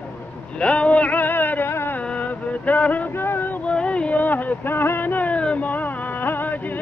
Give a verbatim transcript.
لو عرفته قضيه كان ما